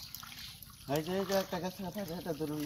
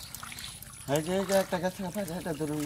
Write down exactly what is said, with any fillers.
এই যে একটা গাছ এটা ধরুন